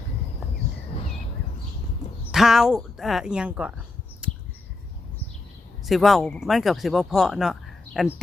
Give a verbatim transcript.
เท้าอ่ะยังก็สิเว้ามันกับสิบ่เพาะเนาะอัน